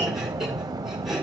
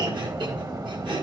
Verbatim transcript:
(no speech)